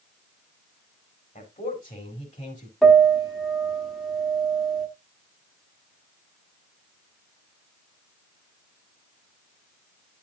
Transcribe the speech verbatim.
At fourteen, he came to